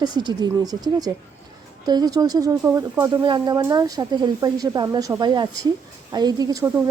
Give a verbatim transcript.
একটা সিটি দিয়ে নিয়েছে, ঠিক আছে। তো এই যে চলছে জোর কদমে রান্নাবান্নার সাথে হেল্পার হিসেবে আমরা সবাই আছি। আর এইদিকে ছোটো